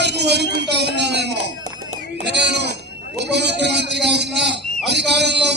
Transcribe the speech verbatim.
వదులుకుంటా ఉన్నామేమో. నేను ఉప ముఖ్యమంత్రిగా ఉన్నా, అధికారంలో